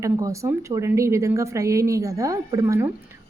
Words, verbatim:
కోసం చూడండి ఈ విధంగా ఫ్రై అయినాయి కదా. ఇప్పుడు మనం